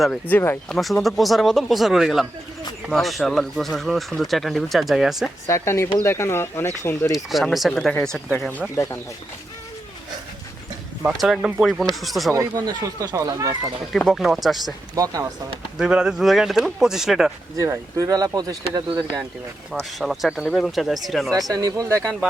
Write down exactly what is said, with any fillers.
যাবে। জি ভাই, আমরা শুধুমাত্র প্রচারের মতন প্রচার করে গেলাম। মাশাআল্লাহ, সুন্দর চারটা নিপুল চার জায়গায় আছে। চারটা নিপুল দেখেন অনেক সুন্দর। সামনে সেটটা দেখাই, সেটটা দেখাই আমরা। দেখান ভাই, বাচ্চারা একদম পরিপূর্ণ সুস্থ সবল, পরিপূর্ণ সুস্থ সবল বাচ্চাটা। একটি বকনা বাচ্চা আসছে, বকনা বাচ্চা ভাই। দুই বেলাতে দুধের গ্যারান্টি দিলাম পঁচিশ লিটার। জি ভাই, দুই বেলা পঁচিশ লিটার দুধের গ্যারান্টি ভাই। মাশাআল্লাহ, চারটা নিপুল এবং চার জায়গায় ছিটানো আছে। চারটা নিপুল দেখেন